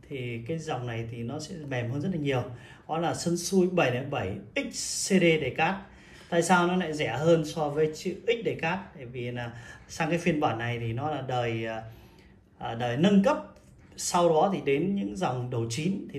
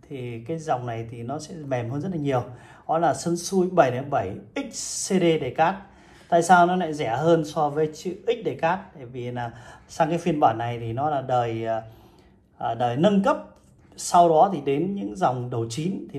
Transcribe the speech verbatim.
thì cái dòng này thì nó sẽ mềm hơn rất là nhiều. Đó là Sunsu bảy không bảy X xê đê đề cát. Tại sao nó lại rẻ hơn so với chữ X đề cát? Bởi vì là sang cái phiên bản này thì nó là đời đời nâng cấp, sau đó thì đến những dòng đầu chín thì